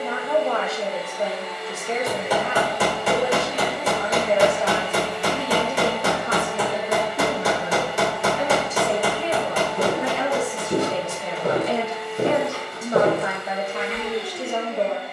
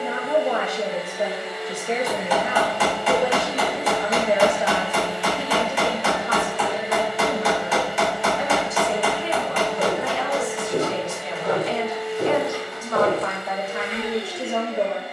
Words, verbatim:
Not know why, she had explained to scarcely knew how, but when she met his unembarrassed eyes, he began to think that possibly a girl could love her. I meant to say Pamela, my eldest sister's name is Pamela, and, and, modified by the time he reached his own door.